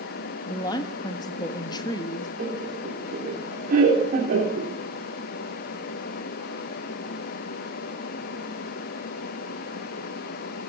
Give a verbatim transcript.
Life principle in trees.